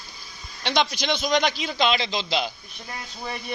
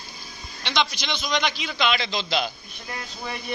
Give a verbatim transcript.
ਇਹਦਾ ਪਿਛਲੇ ਸੂਬੇ ਦਾ ਕੀ ਰਿਕਾਰਡ ਹੈ ਦੁੱਧ ਦਾ? ਪਿਛਲੇ ਸੂਏ ਜੀ